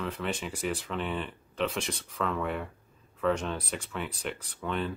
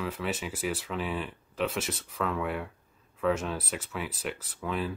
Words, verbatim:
information, you can see it's running the official firmware version is six point six one.